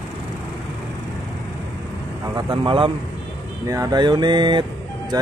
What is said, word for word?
Angkatan malam. Ini ada unit